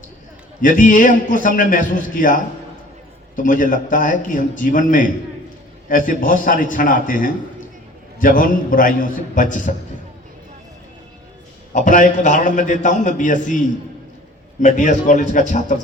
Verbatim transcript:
यदि ये अंकुश हमने महसूस किया तो मुझे लगता है कि हम जीवन में ऐसे बहुत सारे क्षण आते हैं जब हम बुराइयों से बच सकते हैं। अपना एक उदाहरण मैं देता हूँ। मैं बीएससी मैं डीएस कॉलेज का छात्र